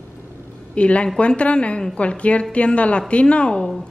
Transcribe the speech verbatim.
¿Y la encuentran en cualquier tienda latina o